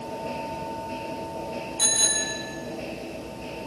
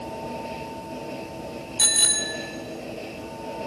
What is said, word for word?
(no speech)